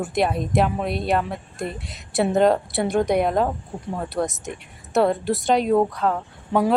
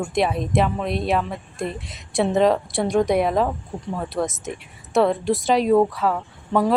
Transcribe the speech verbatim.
मूर्ती आहे, त्यामुळे यामध्ये चंद्र चंद्रोदयाला खूप महत्त्व असते. तर दुसरा योग हा मंगळ